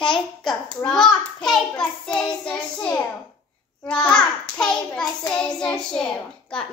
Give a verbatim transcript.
paper, go. Rock, paper, scissors, shoe. Rock, paper, scissors, shoe. Got